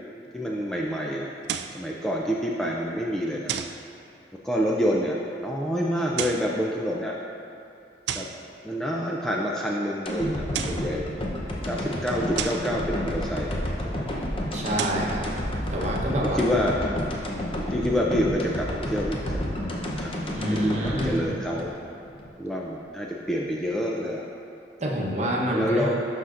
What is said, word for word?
ที่มันใหม่ๆสมัยก่อนที่พี่ไปมันไม่มีเลยนะแล้วก็รถยนต์เนี่ยน้อยมากเลยแบบบนถนนเนี่ยแบบนานผ่านมาคันหนึ่งเลยนะเก้าสิบเก้าจุดเก้าเก้าเป็นมอเตอร์ไซค์ใช่แต่ว่าก็แบบคิดว่าพี่คิดว่าพี่ก็จะกลับเที่ยวความเจริญเขาว่าน่าจะเปลี่ยนไปเยอะเลยแต่ผมว่ามันแล้ว